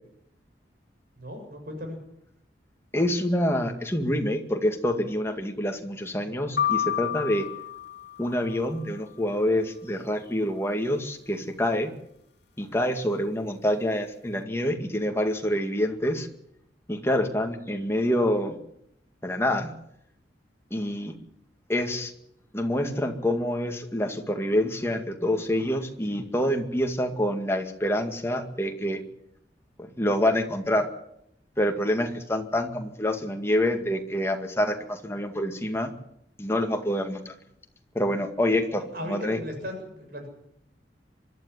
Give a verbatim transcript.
No, no, cuéntame. Es una, es un remake, porque esto tenía una película hace muchos años, y se trata de un avión de unos jugadores de rugby uruguayos que se cae y cae sobre una montaña en la nieve y tiene varios sobrevivientes. Y claro, están en medio de la nada. Y es, muestran cómo es la supervivencia entre todos ellos y todo empieza con la esperanza de que pues, los van a encontrar. Pero el problema es que están tan camuflados en la nieve de que a pesar de que pase un avión por encima, no los va a poder notar. Pero bueno, oye Héctor, A mí vamos a me, me tener... estás,